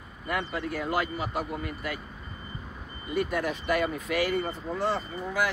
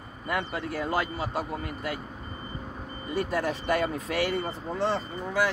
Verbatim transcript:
Nem pedig ilyen lagymatagom, mint egy literes tej, ami félig, azt akkor